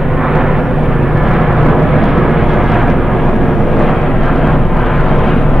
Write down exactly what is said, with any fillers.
(no speech)